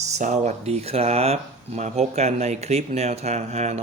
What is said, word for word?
สวัสดีครับมาพบกันในคลิปแนวทางฮาน